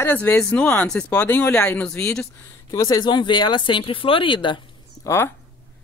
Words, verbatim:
Várias vezes no ano. Vocês podem olhar aí nos vídeos que vocês vão ver ela sempre florida, ó.